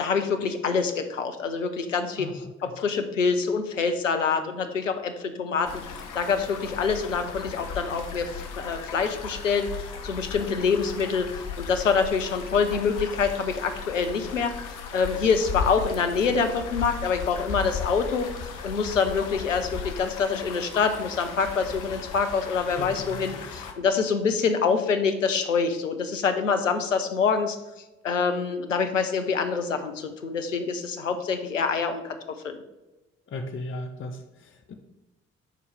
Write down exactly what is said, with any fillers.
Da habe ich wirklich alles gekauft. Also wirklich ganz viel, Ah, auch okay. frische Pilze und Feldsalat und natürlich auch Äpfel, Tomaten. Da gab's wirklich alles und da konnte ich auch dann auch mir F äh, Fleisch bestellen, so bestimmte Lebensmittel. Und das war natürlich schon toll. Die Möglichkeit habe ich aktuell nicht mehr. Ähm, hier ist zwar auch in der Nähe der Wochenmarkt, aber ich brauche immer das Auto und muss dann wirklich erst wirklich ganz klassisch in 'ne Stadt, muss da 'n Parkplatz suchen, ins Parkhaus oder wer weiß wohin. Und das ist so 'n bisschen aufwendig, das scheue ich so. Das ist halt immer samstags morgens, ähm, da habe ich meist irgendwie andere Sachen zu tun. Deswegen ist es hauptsächlich eher Eier und Kartoffeln. Okay, ja, das